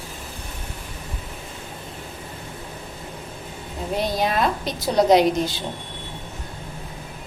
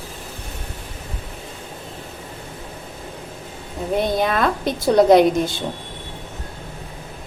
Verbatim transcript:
હવે અહીંયા પીછું લગાવી દઈશું.